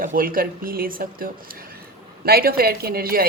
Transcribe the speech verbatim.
बोलकर भी ले सकते हो। नाइट ऑफ एयर की एनर्जी आई